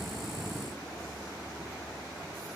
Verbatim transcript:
(no speech)